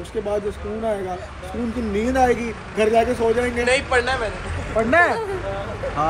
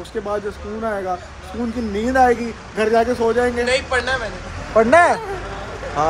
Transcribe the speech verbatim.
उसके बाद जो सुकून आएगा, सुकून की नींद आएगी, घर जाके सो जाएंगे। नहीं पढ़ना है, पढ़ना हाँ।